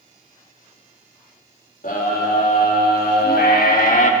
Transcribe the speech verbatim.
Uh...